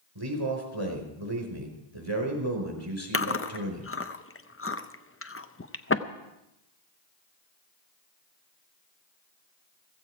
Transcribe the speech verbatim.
Leave off playing. Believe me, the very moment you see that turning.